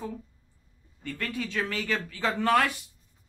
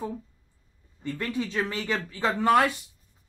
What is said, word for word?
The vintage Amiga, you got nice